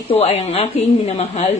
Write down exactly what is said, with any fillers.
Ito ay ang aking minamahal